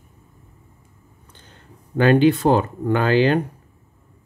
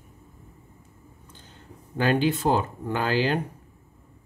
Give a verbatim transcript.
ninety-four, nine